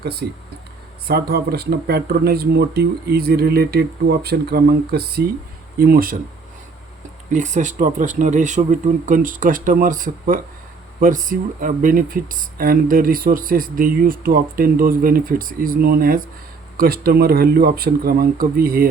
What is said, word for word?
कसे. सातवा प्रश्न, पॅट्रोनेज motive is related to option क्रमांक सी इमोशन. एकसष्टवा प्रश्न, रेशो बिटवीन कस्टमर्स प perceived uh, benefits and the resources they use to obtain those benefits is known as customer value. Option क्रमांक बी हे